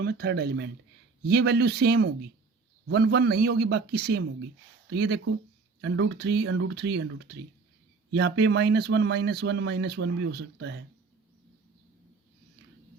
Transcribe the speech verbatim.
में third element, ये value same होगी, वन वन नहीं होगी, बाकी सेम होगी। तो ये देखो under root three under root three under root three, यहाँ पे minus one minus one minus one भी हो सकता है।